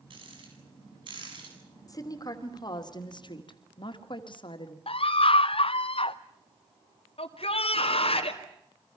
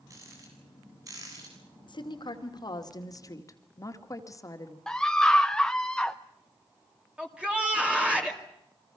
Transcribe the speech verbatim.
Sydney Carton paused in the street, not quite decided. Oh, God!